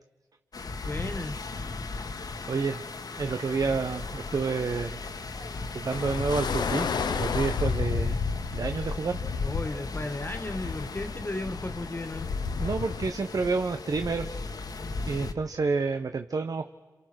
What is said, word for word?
Bueno. Oye, el otro día estuve jugando de nuevo al P U B G, volví después de, de años de jugar. Uy, después de años, ¿y por qué? ¿Qué te dio por jugar P U B G de nuevo? No, porque siempre veo un streamer y entonces me tentó de nuevo